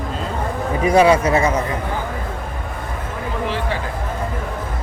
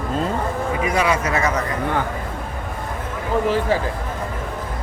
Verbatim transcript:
desire আছে রেখা দেখেন না